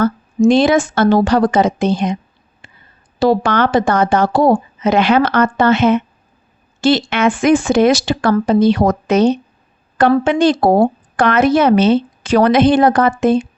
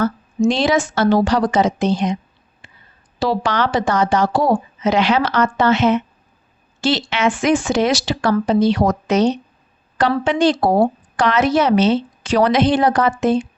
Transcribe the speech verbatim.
नीरस अनुभव करते हैं तो बाप दादा को रहम आता है कि ऐसी श्रेष्ठ कंपनी होते कंपनी को कार्य में क्यों नहीं लगाते।